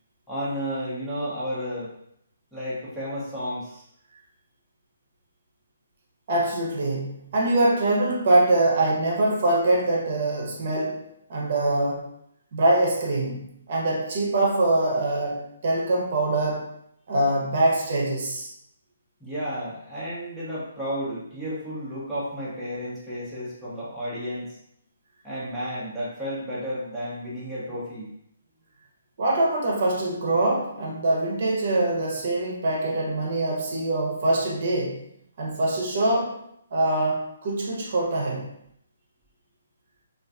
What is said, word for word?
on uh, you know our uh, like famous songs. Absolutely. And you are traveled, but uh, I never forget that uh, smell and uh, dry ice cream and the chip of uh, uh, talcum powder uh, backstages. Yeah, and the proud, tearful look of my parents' faces from the audience, and man, that felt better than winning a trophy. What about the first crop and the vintage, uh, the saving packet and money of see your first day and first show, uh, कुछ कुछ होता है.